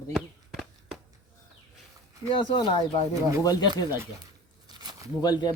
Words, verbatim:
দেখি কি আছো নাই বাইরে মোবাইল দেখে যাচ্ছে মোবাইল দিয়ে